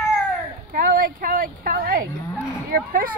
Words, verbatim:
Cow leg, cow leg, cow leg. You're pushing.